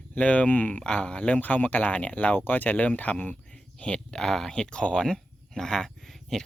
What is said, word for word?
เริ่มอ่าเริ่มเข้ามกราเนี่ยเราก็จะเริ่มทำเห็ดอ่าเห็ดขอนนะฮะเห็ด